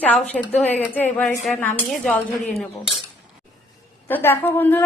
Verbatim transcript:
চাও সেদ্ধ হয়ে গেছে, এবার এটা নামিয়ে জল ঝরিয়ে নেব। তো দেখো বন্ধুরা